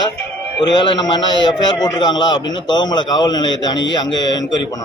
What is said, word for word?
ஒருவேளை நம்ம என்ன எஃப்ஐஆர் போட்டிருக்காங்களா அப்படின்னு தோகமலை காவல் நிலையத்தை அணுகி அங்கே என்கொயரி பண்ணணும்.